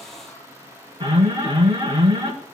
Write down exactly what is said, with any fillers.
(no speech)